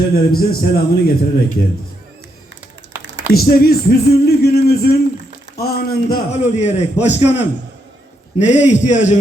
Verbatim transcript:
Bize selamını getirerek geldik. İşte biz hüzünlü günümüzün anında alo diyerek başkanım neye ihtiyacın